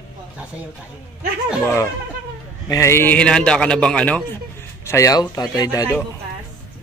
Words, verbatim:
Sasayaw tayo. Ba, may hinahanda ka na bang ano? Sayaw, Tatay Dado?